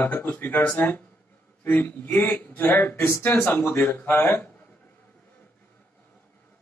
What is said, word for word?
कुछ फिगर्स हैं। फिर ये जो है डिस्टेंस हमको दे रखा है